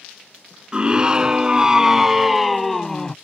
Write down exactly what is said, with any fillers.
(no speech)